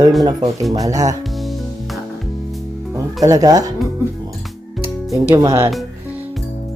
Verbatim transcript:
Gawin mo ng four K, mahal, ha? Oh, talaga? Thank you, mahal.